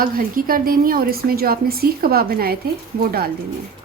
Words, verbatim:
आग हल्की कर देनी है और इसमें जो आपने सीख कबाब बनाए थे वो डाल देने हैं।